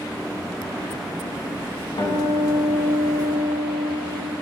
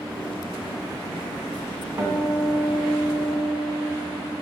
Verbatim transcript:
(no speech)